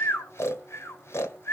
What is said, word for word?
(no speech)